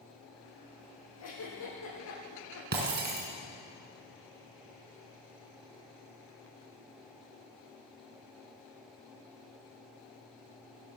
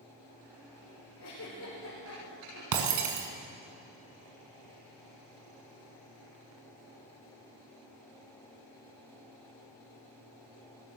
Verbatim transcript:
(no speech)